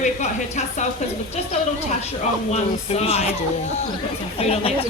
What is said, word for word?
We've got her tassel because with just a little tasher on one side. We've got some food on that